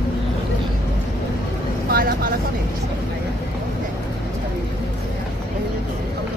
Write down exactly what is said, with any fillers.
Para para Sonic.